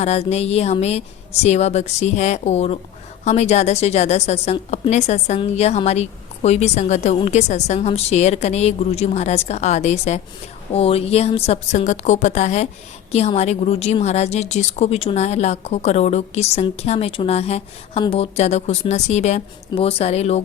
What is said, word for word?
महाराज ने ये हमें सेवा बख्शी है और हमें ज़्यादा से ज़्यादा सत्संग, अपने सत्संग या हमारी कोई भी संगत है उनके सत्संग हम शेयर करें, ये गुरुजी महाराज का आदेश है। और ये हम सब संगत को पता है कि हमारे गुरुजी महाराज ने जिसको भी चुना है लाखों करोड़ों की संख्या में चुना है। हम बहुत ज़्यादा खुशनसीब हैं। बहुत सारे लोग